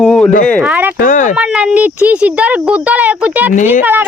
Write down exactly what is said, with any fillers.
తీసి ఇద్దరు గుద్దలు ఎక్కుతే